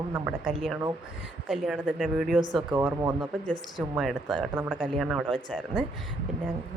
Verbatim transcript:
നമ്മുടെ കല്യാണവും കല്യാണത്തിൻ്റെ വീഡിയോസും ഒക്കെ ഓർമ്മ വന്നപ്പോൾ ജസ്റ്റ് ചുമ്മാ എടുത്തതാണ് കേട്ടോ. നമ്മുടെ കല്യാണം അവിടെ വെച്ചായിരുന്നേ. പിന്നെ